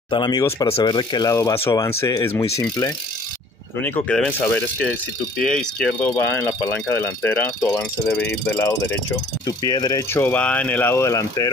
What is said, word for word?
¿Qué tal, amigos? Para saber de qué lado va su avance es muy simple. Lo único que deben saber es que si tu pie izquierdo va en la palanca delantera, tu avance debe ir del lado derecho. Tu pie derecho va en el lado delantero.